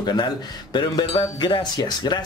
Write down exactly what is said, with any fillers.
canal, pero en verdad gracias, gracias.